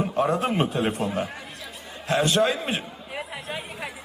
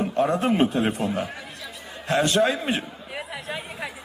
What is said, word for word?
Aradın mı telefonla? Hercai mi? Evet, Hercai diye kaydettim.